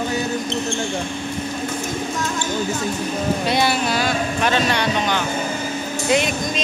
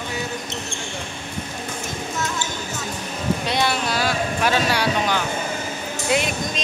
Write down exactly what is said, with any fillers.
Kaya rin po talaga. Kaya nga, parang na ano nga ako. Eh,